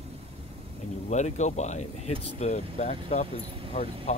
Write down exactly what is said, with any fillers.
and you let it go by, it hits the backstop as hard as possible.